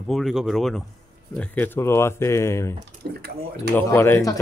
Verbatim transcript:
público, pero bueno, es que esto lo hace los cuarenta.